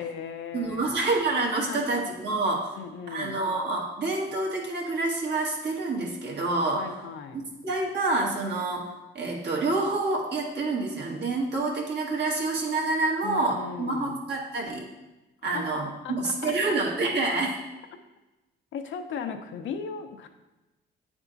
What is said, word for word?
マサイマラの人たちも、うんうん、あの伝統的な暮らしはしてるんですけど、はいはい、実際はその、えーと、両方やってるんですよね。伝統的な暮らしをしながらも、うん、魔法使ったりあのしてるのでえちょっとあの首を